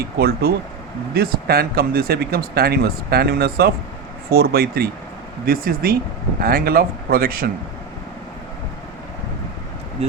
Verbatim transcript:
equal to this tan come this side becomes tan inverse. Tan inverse of four by three. This is the angle of projection.